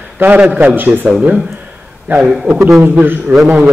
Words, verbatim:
Daha radikal bir şey savunuyor. Yani okuduğunuz bir roman